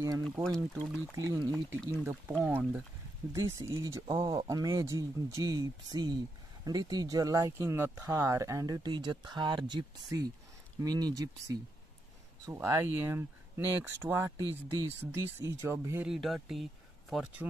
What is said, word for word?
I am going to be clean it in the pond. This is a amazing gypsy, and it is uh, liking a Thar, and it is a Thar gypsy, mini gypsy. So I am next. What is this? This is a very dirty Fortuner.